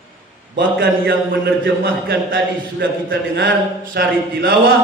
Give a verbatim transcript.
Bahkan yang menerjemahkan tadi sudah kita dengar Sari Tilawah